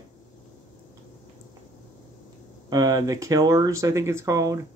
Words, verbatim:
Uh, The Killers, I think it's called.